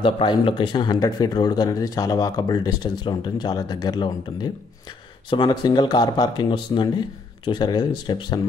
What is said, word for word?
The prime location hundred feet road అనేది చాలా walkable డిస్టెన్స్లో ఉంటుంది, చాలా దగ్గరలో ఉంటుంది. సో మనకు సింగిల్ కార్ పార్కింగ్ వస్తుందండి, చూశారు కదా స్టెప్స్ అన్నమాట.